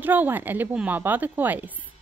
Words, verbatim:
الخضرة وهنقلبهم مع بعض كويس.